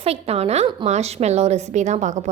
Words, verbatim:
பர்ஃபெக்டான marshmallow recipe தான் பார்க்க போகிறோம்.